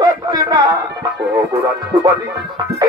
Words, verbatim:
না অপরাধ